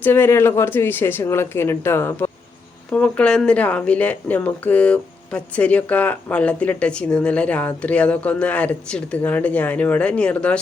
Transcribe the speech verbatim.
ഉച്ചവരെയുള്ള കുറച്ച് വിശേഷങ്ങളൊക്കെയാണ് കേട്ടോ. അപ്പോൾ അപ്പോൾ മക്കളെ ഇന്ന് രാവിലെ നമുക്ക് പച്ചരിയൊക്കെ വെള്ളത്തിലിട്ട് വെച്ചിരുന്നില്ല രാത്രി, അതൊക്കെ ഒന്ന് അരച്ചെടുത്തുകൊണ്ട് ഞാനിവിടെ നീർദോശ